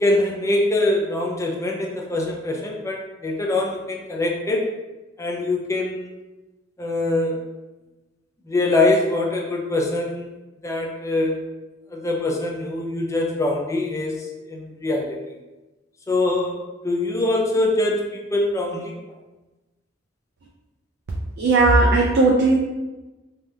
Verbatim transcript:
can make the wrong judgment in the first impression, but later on you can correct it and you can uh, realize what a good person that uh, other person who you judge wrongly is in reality. So, do you also judge people wrongly? Yeah, I totally